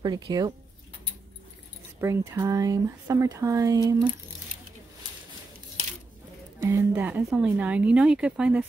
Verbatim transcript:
Pretty cute. Springtime, summertime. And that is only nine. You know, you could find this